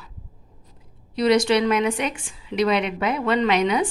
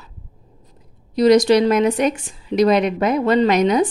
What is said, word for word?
q raised to n minus x divided by one minus